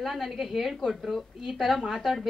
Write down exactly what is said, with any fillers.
ಎಲ್ಲ ನನಗೆ ಹೇಳ್ಕೊಟ್ರು ಈ ತರ ಮಾತಾಡಬೇಕು